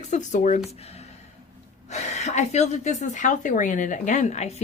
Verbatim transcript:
Six of Swords. I feel that this is health oriented. Again, I feel